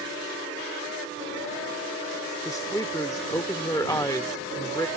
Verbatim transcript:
The sleepers opened their eyes, and Rick